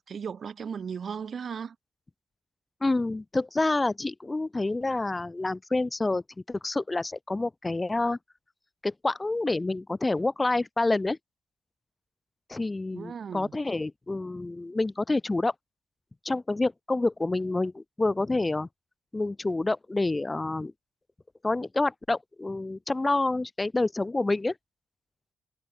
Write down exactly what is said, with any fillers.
thể dục lo cho mình nhiều hơn chứ ha? Ừm, thực ra là chị cũng thấy là làm freelancer thì thực sự là sẽ có một cái ờ, cái quãng để mình có thể work life balance ấy, thì có Ừm. thể ừm, mình có thể chủ động trong cái việc công việc của mình, mình cũng vừa có thể ờ, mình chủ động để ờ, có những cái hoạt động ừm, chăm lo cái đời sống của mình ấy.